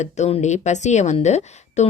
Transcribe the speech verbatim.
தூண்டி பசியை வந்து தூ